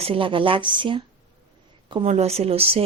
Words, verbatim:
hace la galaxia, como lo hace el océano,